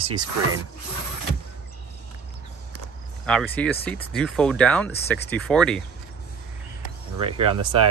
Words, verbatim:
screen. Obviously the seats do fold down sixty forty. And right here on the side,